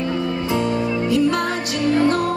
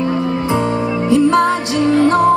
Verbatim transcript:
Immagino